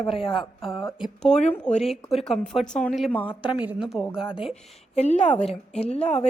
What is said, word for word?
പറയുക, എപ്പോഴും ഒരേ ഒരു കംഫർട്ട് സോണിൽ മാത്രം ഇരുന്ന് പോകാതെ എല്ലാവരും എല്ലാവരും